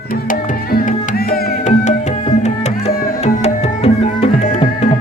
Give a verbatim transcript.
(no speech)